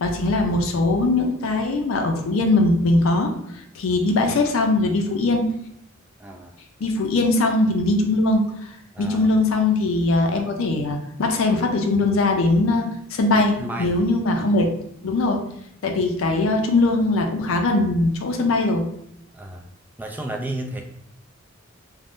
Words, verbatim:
đó chính là một số những cái mà ở Phú Yên mình mình có. Thì đi Bãi Xếp xong rồi đi Phú Yên, à. đi Phú Yên xong thì mình đi Trung Lương, đi à. Trung Lương xong thì uh, em có thể uh, bắt xe một phát từ Trung Lương ra đến uh, sân bay May. Nếu như mà không mệt. Đúng rồi, tại vì cái uh, Trung Lương là cũng khá gần chỗ sân bay rồi. À, nói chung là đi như thế